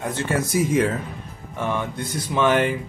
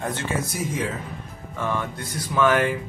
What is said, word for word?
as you can see here, uh, this is my